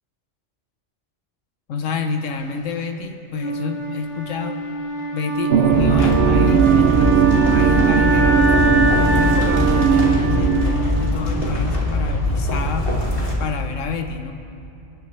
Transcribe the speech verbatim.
O sea, literalmente Betty, pues eso he escuchado. Betty unió al país, entonces hay un país que ganó un centro de bandera y se reúne todo el país para, para ver a Betty, ¿no?